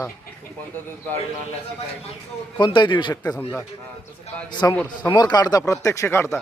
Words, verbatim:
कोणतं दूध काढून आणलं कोणतंही देऊ शकते समजा समोर समोर काढता प्रत्यक्ष काढता